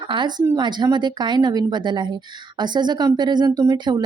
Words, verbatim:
आज माझ्यामध्ये काय नवीन बदल आहे, असं जर कंपॅरिझन तुम्ही ठेवलं